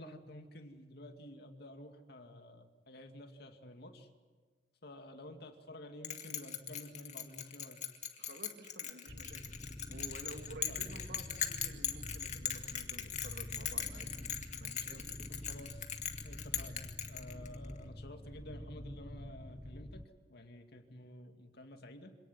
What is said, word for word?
حتى ممكن دلوقتي ابدا اروح آه، اجهز نفسي عشان الماتش. فلو انت هتتفرج عليه ممكن نبقى نتكلم تاني بعد الماتش، ايه رايك؟ خلاص قشطة، ما عنديش مشاكل. ولو قريبين من بعض ممكن ممكن اكلمك وننزل نتفرج مع بعض عادي، ما عنديش اي مشكلة. خلاص اتفقنا. آه، انا اتشرفت جدا يا محمد اللي انا كلمتك، ويعني كانت م- مكالمه سعيده.